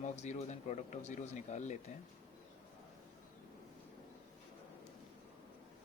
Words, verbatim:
Of zeros and product of zeros निकाल लेते हैं।